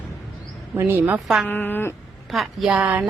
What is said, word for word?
มื้อนี้มาฟังพระยา